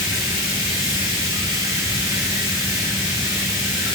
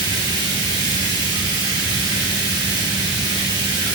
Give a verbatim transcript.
(no speech)